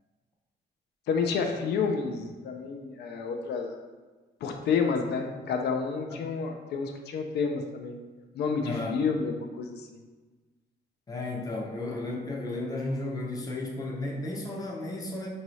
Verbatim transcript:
Também tinha filmes, também é, outras por temas, né? Cada um tinha um, tem uns que tinham temas também. Nome de Ah, filme, alguma coisa assim. é, então, eu, eu lembro, que- eu lembro da gente jogando isso aí, tipo, nem, nem só na, nem só na